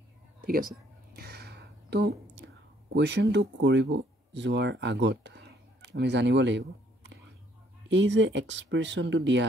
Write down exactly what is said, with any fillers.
ঠিক আছে তো কোৱেশ্চনটো কৰিব যোৱাৰ আগত আমি জানিব লাগিব এই যে এক্সপ্ৰেছনটো দিয়া